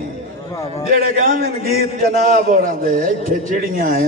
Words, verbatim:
जेड़े गावन गीत जनाब और इत्थे चिड़ियां